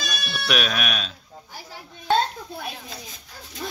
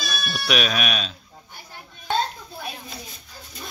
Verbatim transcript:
होते हैं।